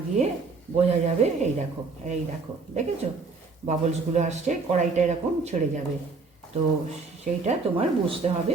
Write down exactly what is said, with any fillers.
দিয়ে বোঝা যাবে। এই দেখো, এই দেখো, দেখেছো বাবলসগুলো আসছে, কড়াইটা এরকম ছেড়ে যাবে। তো সেইটা তোমার বুঝতে হবে।